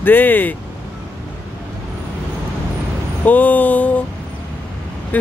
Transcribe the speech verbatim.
दे ओ